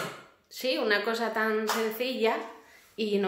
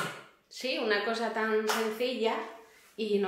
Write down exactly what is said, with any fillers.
Sí, una cosa tan sencilla y no